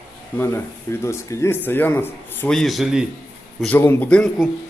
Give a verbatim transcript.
У мене відосики є. Це я на своїй жилі в жилому будинку